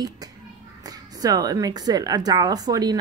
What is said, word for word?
So it makes it a dollar forty-nine.